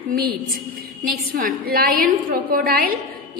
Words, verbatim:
meat. Next one, lion, crocodile